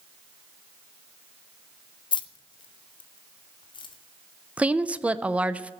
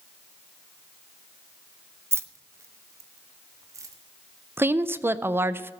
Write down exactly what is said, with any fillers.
Clean and split a large